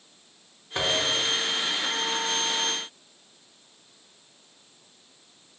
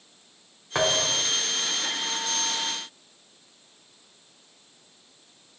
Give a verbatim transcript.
(no speech)